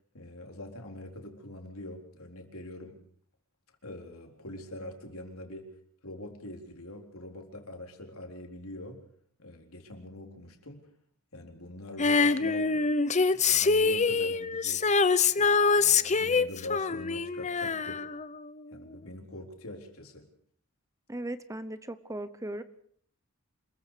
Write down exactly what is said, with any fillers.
Zaten Amerika'da kullanılıyor. Örnek veriyorum. Polisler artık yanında bir robot gezdiriyor. Bu robotlar araçları arayabiliyor. Geçen bunu okumuştum. Yani bunlar... And it seems there is no escape for me now. Yani bu beni korkutuyor açıkçası. Evet, ben de çok korkuyorum.